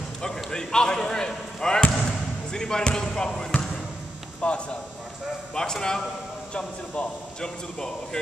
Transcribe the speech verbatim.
Okay, there you go. Off the rim. All right. Does anybody know the proper way to rebound? Box out. Box out. Boxing out. Jumping to the ball. Jumping to the ball. Okay.